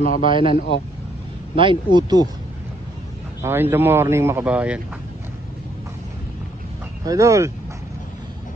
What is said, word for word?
Mga kabayanan, oh, nine oh two uh, in the morning mga kabayan. Idol,